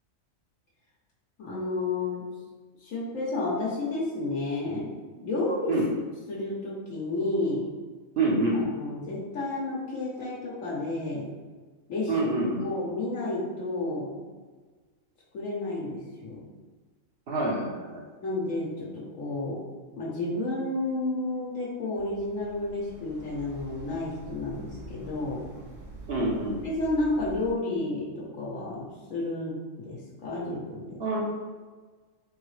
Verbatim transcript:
あの、俊平さん、私ですね、料理をうん、するときに、うん、うん、あの、絶対あの、携帯とかで、レうん、シピうん、うん。を見ないと作れないんですよ。はいはいはなんで、ちょっとこう、まあ、自分でこう、オリジナルのレシピみたいなのない人なんですけど、い。うん、うん。俊平さんなんか料理とかはするんですか自分であ、作る。